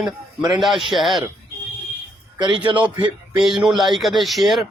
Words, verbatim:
ਮੋਰਿੰਡਾ ਸ਼ਹਿਰ। ਕਰੀ ਚਲੋ ਪੇਜ ਨੂੰ ਲਾਈਕ ਅਤੇ ਸ਼ੇਅਰ।